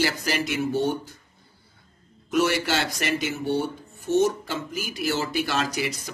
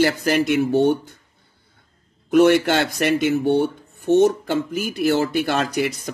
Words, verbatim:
absent in both, cloaca absent in both, four complete aortic arches